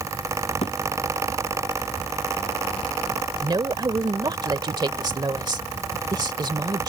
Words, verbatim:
No, I will not let you take this, Lois. This is my